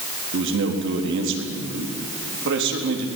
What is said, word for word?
It was no good answering him, but I certainly did